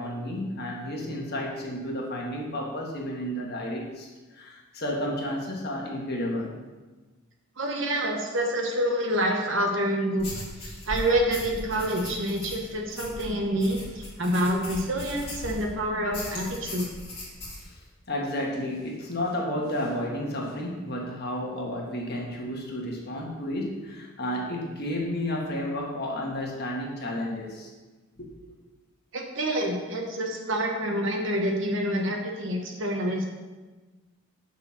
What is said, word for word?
on me, and his insights into the finding purpose even in the direst circumstances are incredible. Oh, yes, that's a truly life altering book. I read that in college and it shifted something in me about resilience and the power of attitude. Exactly. It's not about the avoiding suffering, but how or what we can choose to respond to it. And it gave me a framework for understanding challenges. It did. It's a stark reminder that even when everything external is